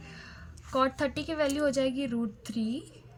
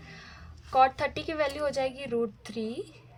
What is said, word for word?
cot thirty की value हो जाएगी रूट थ्री